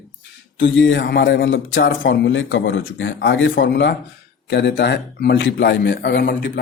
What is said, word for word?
तो ये हमारे मतलब चार फॉर्मूले कवर हो चुके हैं। आगे फॉर्मूला क्या देता है, मल्टीप्लाई में, अगर मल्टीप्लाई